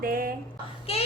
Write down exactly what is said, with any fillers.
네.